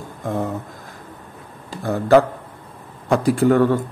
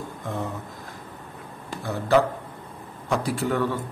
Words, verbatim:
uh, uh, that particular